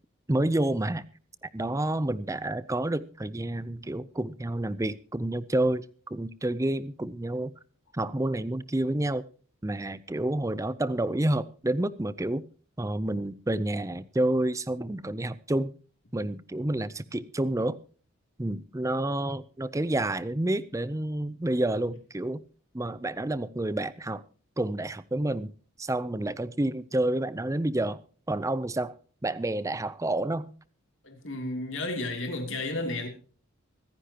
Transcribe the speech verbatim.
Mới vô mà bạn đó mình đã có được thời gian kiểu cùng nhau làm việc, cùng nhau chơi, cùng chơi game, cùng nhau học môn này môn kia với nhau, mà kiểu hồi đó tâm đầu ý hợp đến mức mà kiểu ờ, mình về nhà chơi xong mình còn đi học chung, mình kiểu mình làm sự kiện chung nữa. Ừ, nó nó kéo dài đến miết đến bây giờ luôn, kiểu mà bạn đó là một người bạn học cùng đại học với mình, xong mình lại có duyên chơi với bạn đó đến bây giờ. Còn ông thì sao, bạn bè đại học có ổn không? Ừ, nhớ giờ vẫn còn chơi với nó nè.